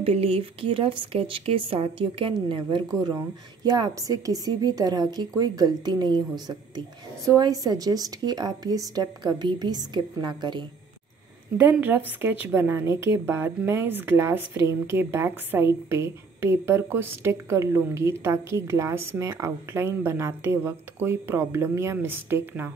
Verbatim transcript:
Believe कि rough sketch के साथ you can never go wrong, या आपसे किसी भी तरह की कोई गलती नहीं हो सकती। सो आई सजेस्ट कि आप ये स्टेप कभी भी स्किप ना करें। देन रफ स्केच बनाने के बाद मैं इस ग्लास फ्रेम के बैक साइड पे पेपर को स्टिक कर लूँगी ताकि ग्लास में आउटलाइन बनाते वक्त कोई प्रॉब्लम या मिस्टेक ना हो।